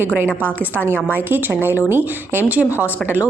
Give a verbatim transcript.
గురైన పాకిస్తానీ అమ్మాయికి చెన్నైలోని ఎంజీఎం హాస్పిటల్లో